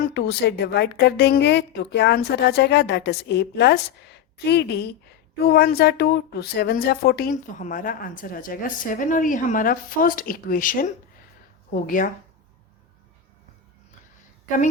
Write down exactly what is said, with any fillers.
To से divide कर देंगे तो क्या आंसर आ जाएगा, that is a plus three D, to one ज़ा टू, टू सेवन ज़ा फोर्टीन, तो हमारा आंसर आ जाएगा सेवन। और ये हमारा फर्स्ट इक्वेशन हो गया।